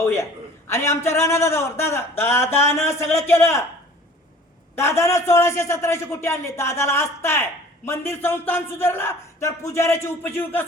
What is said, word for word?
पाहूया. आणि आमच्या राणा दादावर दादा दादानं सगळं केलं. दादानं सोळाशे सतराशे कोटी आणले. दादाला आस्था आहे. मंदिर संस्थान सुधारला तर पुजाऱ्याची उपजीविका